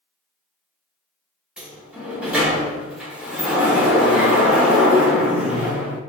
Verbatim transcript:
(no speech)